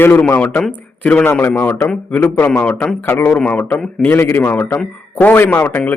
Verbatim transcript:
வேலூர் மாவட்டம், திருவண்ணாமலை மாவட்டம், விழுப்புரம் மாவட்டம், கடலூர் மாவட்டம், நீலகிரி மாவட்டம், கோவை மாவட்டங்களுக்கு